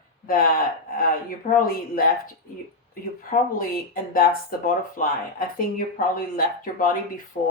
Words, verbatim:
that uh, you probably left you you probably, and that's the butterfly. I think you probably left your body before